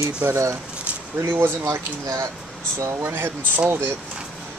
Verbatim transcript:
but uh, really wasn't liking that, so I went ahead and sold it.